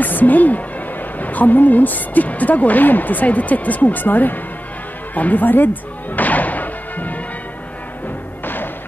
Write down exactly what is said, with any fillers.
Smell. Han og moren styrtet av gårde og gjemte seg i det tette skogsnaret. Annie var redd.